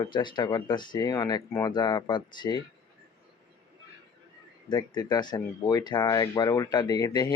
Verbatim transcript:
চেষ্টা করতেছি, অনেক মজা পাচ্ছি। দেখতে পাচ্ছেন বইটা একবার উল্টা দিকে দেখে